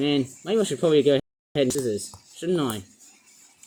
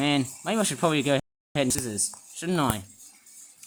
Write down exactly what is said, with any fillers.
Man, maybe I should probably go ahead and scissors, shouldn't I?